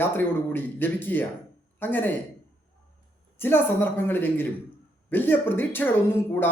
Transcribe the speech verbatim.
യാത്രയോടുകൂടി ലഭിക്കുകയാണ്. അങ്ങനെ ചില സന്ദർഭങ്ങളിലെങ്കിലും വലിയ പ്രതീക്ഷകളൊന്നും കൂടാതെ